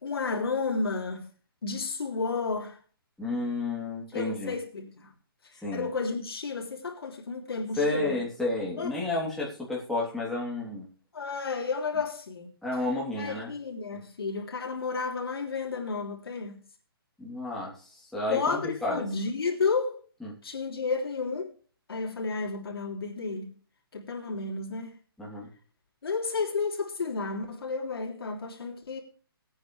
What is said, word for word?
um aroma de suor. Hum, Eu não sei entendi. explicar. Era uma Sim. coisa de mochila, você sabe quando fica muito tempo mochila? Sei, sei. Hum, Nem é um cheiro super forte, mas é um. ai, é um negocinho. É uma E morrinha, né? aí, minha filha, o cara morava lá em Venda Nova, pensa. Nossa, aí como que Pobre, faz? fudido, Hum, tinha dinheiro nenhum. Aí eu falei, ah, eu vou pagar o Uber dele. Porque pelo menos, né? aham. Não sei se nem se eu precisar, mas eu falei, velho, então, tô achando que